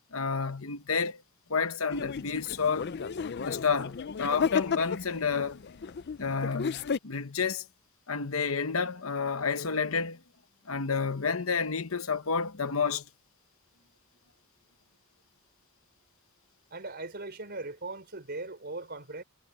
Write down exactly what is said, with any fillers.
uh, in their quiets and the peaceful the star. The often burns and uh, uh, bridges and they end up uh, isolated and uh, when they need to support the most. And isolation reforms their overconfidence.